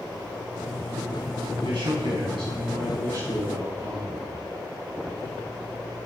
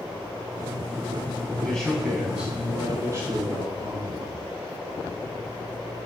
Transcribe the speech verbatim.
They shook hands, and I went to school.